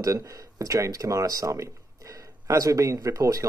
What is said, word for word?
London with James Camaranasamy. As we've been reporting on